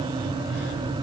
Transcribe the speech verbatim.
(no speech)